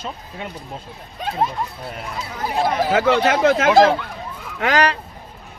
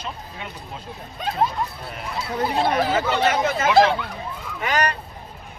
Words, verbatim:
থাকো থাকো থাকো হ্যাঁ